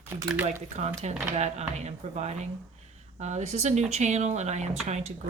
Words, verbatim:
you do like the content that I am providing. Uh, this is a new channel, and I am trying to grow